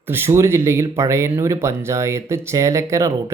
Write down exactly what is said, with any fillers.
തൃശ്ശൂർ ജില്ലയിൽ പഴയന്നൂർ പഞ്ചായത്ത് ചേലക്കര റൂട്ടിൽ